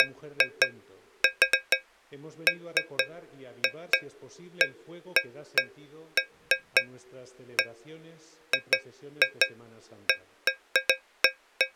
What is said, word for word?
mujer del cuento. Hemos venido a recordar y a avivar, si es posible, el fuego que da sentido a nuestras celebraciones y procesiones de Semana Santa.